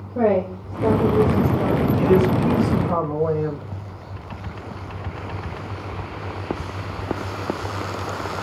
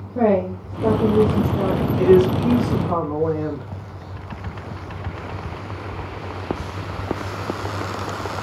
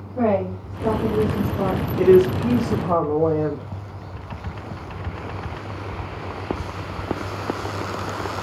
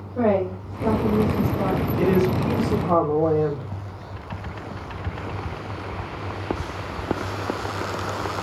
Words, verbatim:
Pray, stop the recent start. It is peace upon the land.